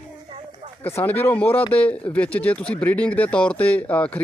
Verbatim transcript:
ਕਿਸਾਨ ਵੀਰੋ, ਮੋਹਰਾ ਦੇ ਵਿੱਚ ਜੇ ਤੁਸੀਂ ਬਰੀਡਿੰਗ ਦੇ ਤੌਰ ਤੇ